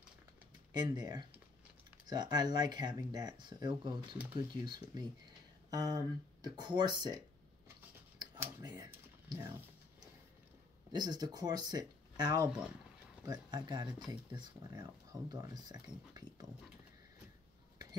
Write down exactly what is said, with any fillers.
in there. So I like having that. So it'll go to good use with me. Um, the corset. Oh, man. Now, this is the corset album. But I got to take this one out. Hold on a second, people.